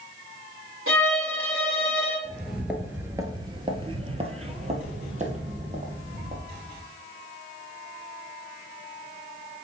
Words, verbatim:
(no speech)